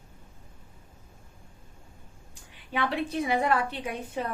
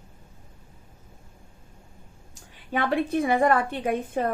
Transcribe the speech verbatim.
यहाँ पर एक चीज नजर आती है गाइस,